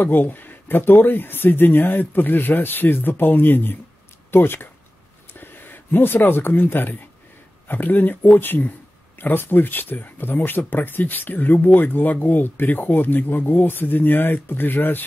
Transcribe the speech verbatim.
Глагол, который соединяет подлежащие с дополнением. Точка. Но сразу комментарий. Определение очень расплывчатое, потому что практически любой глагол, переходный глагол, соединяет подлежащие